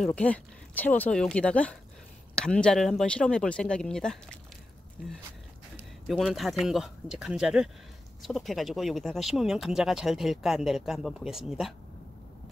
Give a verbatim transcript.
이렇게 채워서 여기다가 감자를 한번 실험해 볼 생각입니다. 요거는 다 된 거 이제 감자를 소독해 가지고 여기다가 심으면 감자가 잘 될까 안 될까 한번 보겠습니다.